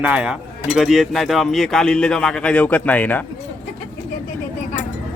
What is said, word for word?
नाही हा मी कधी येत नाही तेव्हा मी काल इल्ले तेव्हा माका काही देवकत नाही ना